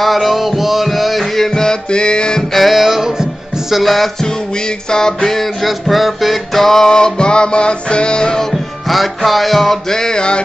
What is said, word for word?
I don't wanna hear nothing else. Since the last two weeks I've been just perfect all by myself. I cry all day, I